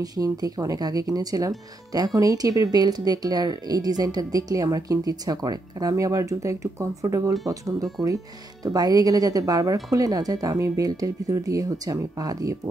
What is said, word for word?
শিন থেকে অনেক আগে কিনেছিলাম। তো এখন এই টাইপের বেল্ট দেখলে আর এই ডিজাইনটা দেখলে আমার কিনতে ইচ্ছা করে, কারণ আমি আবার জুতা একটু কমফোর্টেবল পছন্দ করি। তো বাইরে গেলে যাতে বারবার খুলে না যায়, তো আমি বেল্টের ভিতর দিয়ে হচ্ছে আমি পা দিয়ে